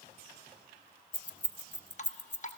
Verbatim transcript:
(no speech)